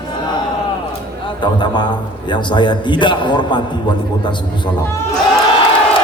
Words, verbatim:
Terutama yang saya tidak hormati wali kota Suku Solok.